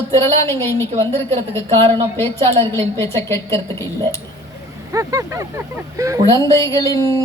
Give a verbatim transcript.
திரளா நீங்க இன்னைக்கு வந்திருக்கிறதுக்கு காரணம் பேச்சாளர்களின் பேச்சை கேட்கறதுக்கு இல்லை, குழந்தைகளின்